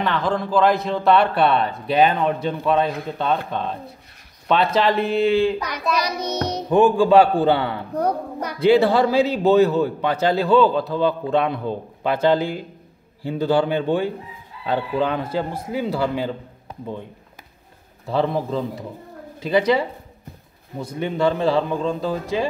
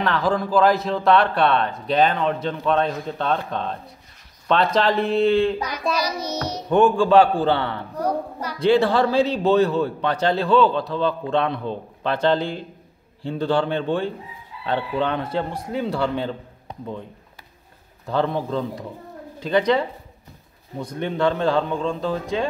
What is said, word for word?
আহরণ করাই ছিল তার কাজ, জ্ঞান অর্জন করাই হচ্ছে তার কাজ। পাঁচালী হোক বা কোরআন, যে ধর্মেরই বই হোক, পাঁচালী হোক অথবা কোরআন হোক। পাঁচালী হিন্দু ধর্মের বই আর কোরআন হচ্ছে মুসলিম ধর্মের বই, ধর্মগ্রন্থ। ঠিক আছে, মুসলিম ধর্মের ধর্মগ্রন্থ হচ্ছে